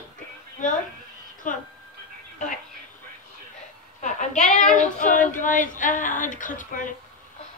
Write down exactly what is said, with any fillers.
Really? Come on. Okay. Alright, I'm getting on. Hold on, guys. Ah, the cut's burning.